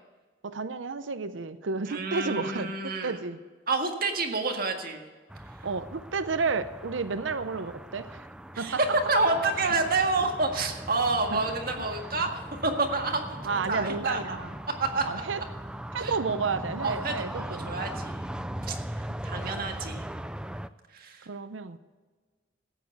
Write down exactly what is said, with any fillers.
어 당연히 한식이지. 그 흑돼지 먹어야 돼. 음, 흑돼지. 아, 흑돼지 먹어줘야지. 어 흑돼지를 우리 맨날 먹으려면 어때? 어떻게 맨날 먹어? 어, 뭐 맨날 먹을까? 아 아니야 농담이야. 아, 회 회도 먹어야 돼. 회. 어, 회도 먹어줘야지. 당연하지. 그러면